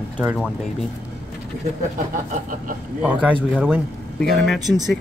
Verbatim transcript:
Third one, baby. Oh, guys, we gotta win. We got a match in six.